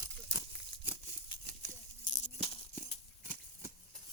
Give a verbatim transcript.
(no speech)